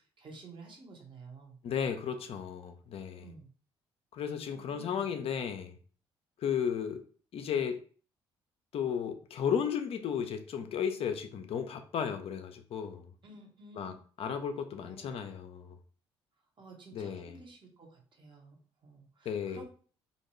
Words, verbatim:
결심을 하신 거잖아요. 네 그렇죠. 네. 음. 그래서 지금 그런 상황인데 그 이제 또 결혼 준비도 이제 좀 껴있어요 지금. 너무 바빠요 그래 가지고. 음음. 막 알아볼 것도 어. 많잖아요. 어 진짜 네. 힘드실 것 같아요. 어 그럼 네.